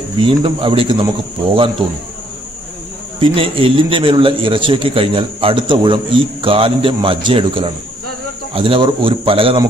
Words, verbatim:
വീണ്ടും അവിടേക്ക് നമുക്ക് പോകാൻ തോന്നും. പിന്നെ എല്ലിന്റെ മേലുള്ള ഇറച്ചിയൊക്കെ കഴിഞ്ഞാൽ അടുത്ത ഊഴം ഈ കാലിന്റെ മജ്ജ എടുക്കലാണ്. അതിനവർ ഒരു പലക നമുക്ക്